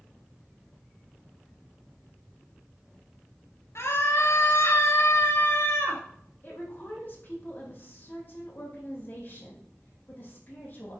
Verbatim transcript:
It requires people of a certain organization with a spiritual